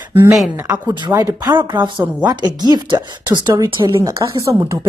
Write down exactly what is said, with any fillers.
Men, I could write paragraphs on what a gift to storytelling. Kagiso Mudupe